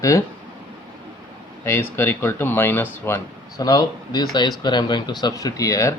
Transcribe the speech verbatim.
to I square equal to minus one. So now this I square I am going to substitute here.